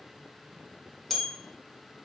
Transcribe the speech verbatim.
(no speech)